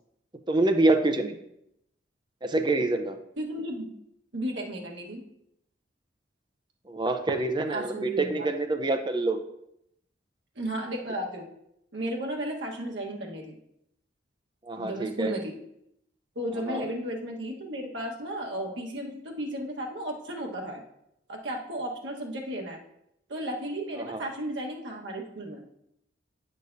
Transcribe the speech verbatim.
तो तुमने B are क्यों चुनी? ऐसा क्या रीजन था? क्योंकि मुझे बीटेक नहीं करनी थी। वाह क्या रीजन है, बीटेक नहीं करनी तो बी आर कर लो। हाँ देख बताती हूँ, मेरे को ना पहले फैशन डिजाइनिंग करनी थी हाँ हाँ जब मैं ठीक स्कूल है। में थी। तो हाँ जब मैं हाँ इलेवन ट्वेल्थ में थी तो मेरे पास ना पीसीएम थी, तो पीसीएम के साथ ना ऑप्शन होता था अ, कि आपको ऑप्शनल सब्जेक्ट लेना है। तो लकीली मेरे हाँ में हाँ फैशन डिजाइनिंग था हमारे स्कूल में।